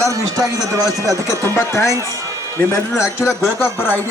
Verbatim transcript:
ಇಷ್ಟ ಆಗಿದೆ ಅಂತ ಭಾವಿಸ್ತೀನಿ. ಅದಕ್ಕೆ ತುಂಬ ಥ್ಯಾಂಕ್ಸ್. ನಿಮ್ಮೆಲ್ಲರೂ ಆ್ಯಕ್ಚುಲಾಗಿ ಗೋಕಾಕ್ ಬರೋ ಐಡಿಯಾ